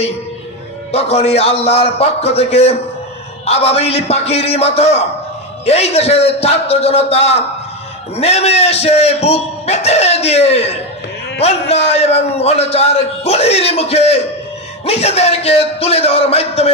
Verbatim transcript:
তখনই আল্লাহর পক্ষ থেকে আবাবিল পাখির মতো এই দেশের ছাত্র জনতা নেমে এসে বুক পেতে দিয়ে অন্যায় এবং অনাচার গুলির মুখে নিজেদেরকে তুলে দেওয়ার মাধ্যমে